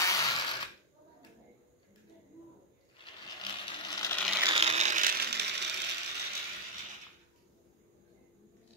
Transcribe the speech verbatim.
(no speech)